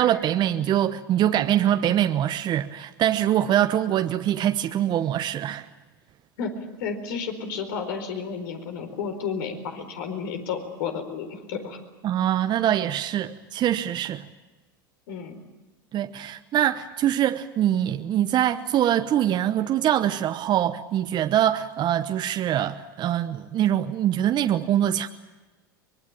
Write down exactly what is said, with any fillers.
到了北美，你就你就改变成了北美模式，但是如果回到中国，你就可以开启中国模式。对，这是不知道，但是因为你也不能过度美化一条你没走过的路，对吧？啊，那倒也是，确实是。嗯。对，那就是你你在做助研和助教的时候，你觉得呃，就是嗯、呃、那种你觉得那种工作强